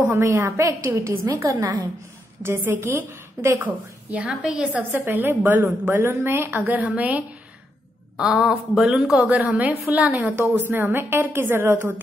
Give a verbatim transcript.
तो हमें यहाँ पे एक्टिविटीज में करना है। जैसे कि देखो यहाँ पे ये सबसे पहले बलून बलून में अगर हमें बलून को अगर हमें फुलाने हो तो उसमें हमें एयर की जरूरत होती है।